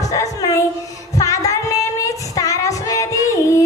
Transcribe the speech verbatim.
My father name is Saraswati.